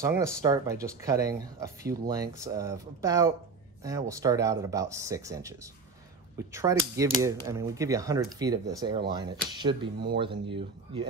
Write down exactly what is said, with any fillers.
So I'm going to start by just cutting a few lengths of about, eh, we'll start out at about six inches. We try to give you, I mean, we give you one hundred feet of this airline. It should be more than you, you